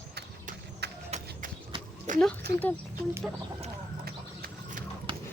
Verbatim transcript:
Lo, punta, punta.